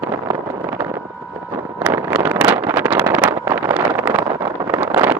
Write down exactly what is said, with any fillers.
(no speech)